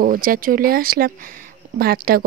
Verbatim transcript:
যা চলে আসলাম ভাতটা